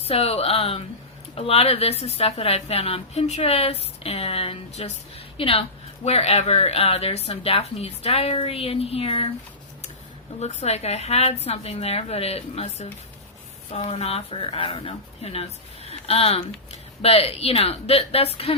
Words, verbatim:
So um, a lot of this is stuff that I found on Pinterest and just, you know, wherever. Uh, there's some Daphne's Diary in here. It looks like I had something there, but it must have fallen off, or I don't know. Who knows? Um, but, you know, th that's kind of